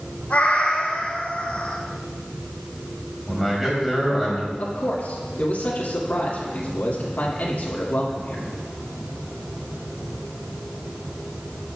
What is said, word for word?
When I get there, I... Of course. It was such a surprise for these boys to find any sort of welcome here.